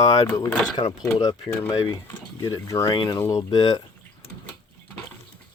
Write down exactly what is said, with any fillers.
but we can just kind of pull it up here and maybe get it draining a little bit.